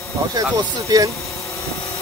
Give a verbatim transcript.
好，现在做四边。